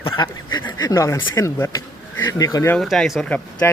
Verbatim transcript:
ปะน้องนั้นเส้นเบิดนี่คนเดียวก็ใจสดครับใจ